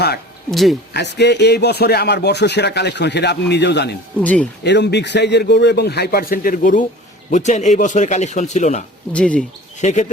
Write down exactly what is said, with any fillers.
জি আজকে এই বছরে আমার বর্ষ সেরা কালেকশন, সেটা আপনি নিজেও জানেন। জি এরকম বিগ সাইজের গরু এবং হাই পার্সেন্টের গরু বুঝছেন এই বছরে কালেকশন ছিল না। জি জি সেক্ষেত্রে